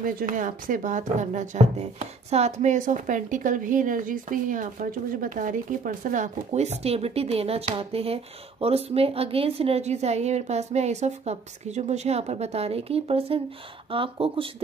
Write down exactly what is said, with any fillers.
में जो है आपसे बात करना चाहते हैं। साथ में एस ऑफ पेंटिकल भी एनर्जीज भी है यहाँ पर, जो मुझे बता रही है कि पर्सन आपको कोई स्टेबिलिटी देना चाहते हैं। और उसमें अगेंस्ट एनर्जीज आई है मेरे पास में एस ऑफ कप्स की, जो मुझे यहाँ पर बता रही है कि पर्सन आपको कुछ